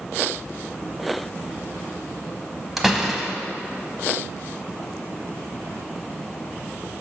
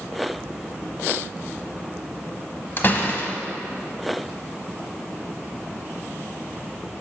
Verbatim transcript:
(no speech)